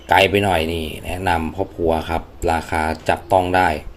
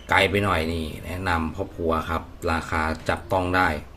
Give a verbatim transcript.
ไกลไปหน่อยนี่แนะนำพ่อผัวครับราคาจับต้องได้